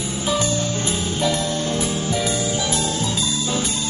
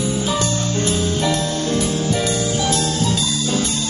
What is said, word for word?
(no speech)